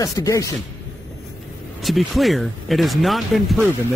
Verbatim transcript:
investigation. To be clear, it has not been proven that